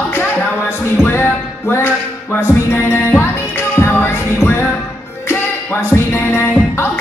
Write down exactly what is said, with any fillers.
Okay. Now watch me whip, whip, watch me nay nay. Now watch me whip, watch me nay nay. Okay.